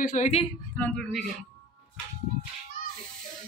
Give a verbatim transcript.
सोई थी तुरंत उठ भी गई।